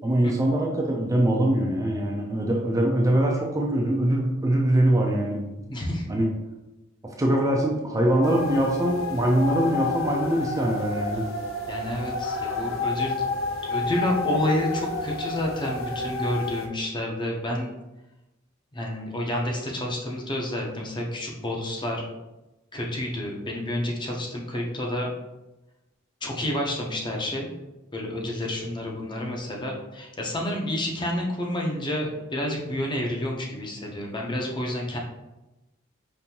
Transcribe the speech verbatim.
Ama insanlar hakikaten ödeme alamıyor ya. Yani öde, öde, ödemeler çok komik, ödül, ödül, ödül düzeni var yani. Hani çok affedersin, hayvanlara mı yapsam, maymunlara mı yapsam maymunlara isyan eder yani. Yani evet, bu ödül, ödül olayı çok kötü zaten bütün gördüğüm işlerde. Ben yani o Yandex'te çalıştığımızda özellikle mesela küçük bonuslar kötüydü. Benim bir önceki çalıştığım kriptoda çok iyi başlamıştı her şey. Böyle ödülleri şunları bunları mesela. Ya sanırım bir işi kendin kurmayınca birazcık bu yöne evriliyormuş gibi hissediyorum. Ben birazcık o yüzden kendim